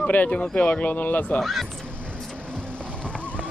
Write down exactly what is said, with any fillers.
Prietenul tău acolo nu-l lăsa.